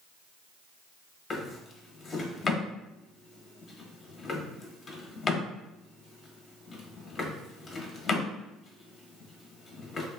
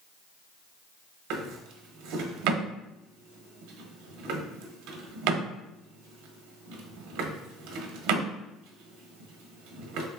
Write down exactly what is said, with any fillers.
(no speech)